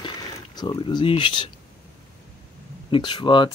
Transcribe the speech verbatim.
So, wie du siehst, nichts schwarz.